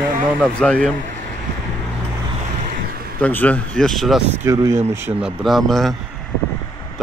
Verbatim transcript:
No nawzajem. Także jeszcze raz skierujemy się na bramę.